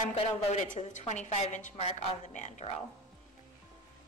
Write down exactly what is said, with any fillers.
I'm going to load it to the twenty-five inch mark on the mandrel.